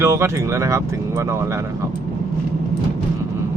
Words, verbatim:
โลก็ถึงแล้วนะครับถึงวานอนแล้วนะครับ